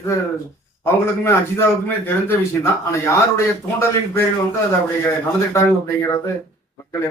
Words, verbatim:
இது அவங்களுக்குமே அஜிதாவுக்குமே தெரிஞ்ச விஷயம் தான். ஆனா யாருடைய தூண்டலின் பேரில் வந்து அது அப்படி நடந்துக்கிட்டாங்க அப்படிங்கிறது மக்கள்